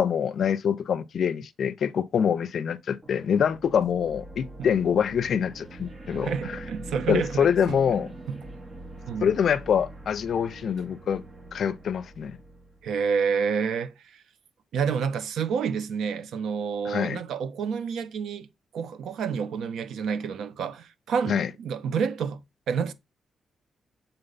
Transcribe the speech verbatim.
も内装とかも綺麗にして結構混むお店になっちゃって、値段とかも いってんご 倍ぐらいになっちゃったんですけどそ, れそれでもそれでもやっぱ味が美味しいので僕は通ってますね。へえ。いやでもなんかすごいですね。その、はい、なんかお好み焼きに ご, ご飯にお好み焼きじゃないけどなんかパンが、はい、ブレッドえなん